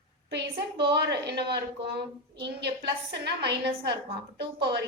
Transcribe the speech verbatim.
இப்போ இசட் பார் என்னவா இருக்கும்? இங்கே ப்ளஸ்ன்னா மைனஸாக இருக்கும். அப்போ டூ பவர்